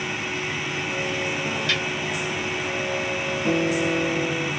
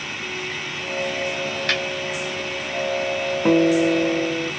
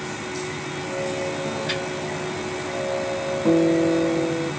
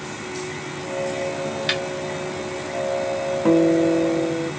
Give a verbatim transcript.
(no speech)